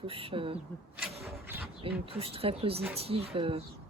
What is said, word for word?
touche, euh, une touche très positive. Euh,